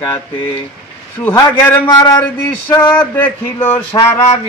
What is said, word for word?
কাতে সুহাগের মারার দৃশ্য দেখিল সারা